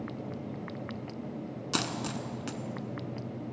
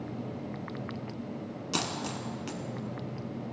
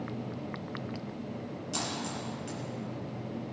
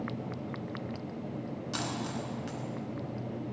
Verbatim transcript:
(no speech)